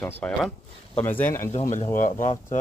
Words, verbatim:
صايره. طبعا زين عندهم اللي هو راوتر